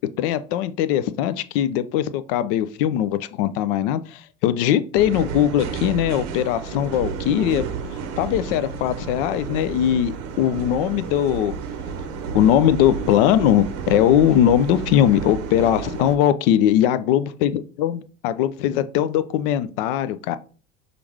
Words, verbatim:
O trem é tão interessante que depois que eu acabei o filme, não vou te contar mais nada, eu digitei no Google aqui, né, Operação Valquíria, para ver se era fatos reais, né? E o nome do o nome do plano é o nome do filme, Operação Valquíria. E a Globo fez, a Globo fez até um documentário, cara.